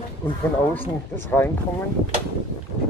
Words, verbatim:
und von außen das Reinkommen.